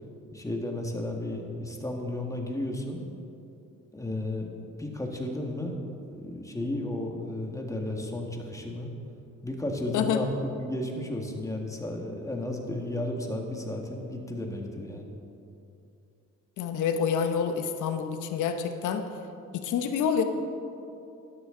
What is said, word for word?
Şeyde mesela bir İstanbul yoluna giriyorsun. Ee, bir kaçırdın mı şeyi o e, ne derler son çıkışını bir kaçırdın mı artık geçmiş olsun yani sa- en az bir yarım saat bir saatin gitti demektir yani. Yani evet, o yan yol İstanbul için gerçekten ikinci bir yol